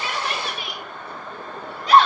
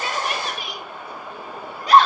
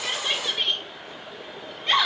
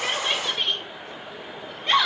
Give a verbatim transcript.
(no speech)